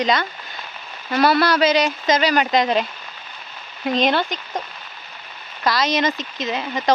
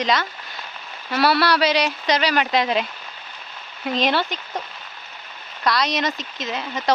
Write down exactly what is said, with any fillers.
ಇಲ್ಲ. ನಮ್ಮಮ್ಮ ಬೇರೆ ಸರ್ವೆ ಮಾಡ್ತಾ ಇದ್ದಾರೆ. ಏನೋ ಸಿಕ್ತು, ಕಾಯಿ ಏನೋ ಸಿಕ್ಕಿದೆ.